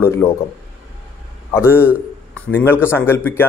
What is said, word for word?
ഒരു ലോകം. അത് നിങ്ങൾക്ക് സങ്കല്പിക്കാൻ